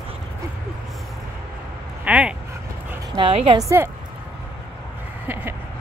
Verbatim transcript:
Alright, now you gotta sit.